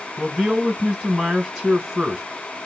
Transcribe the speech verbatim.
We'll deal with Mister Myers' chair first.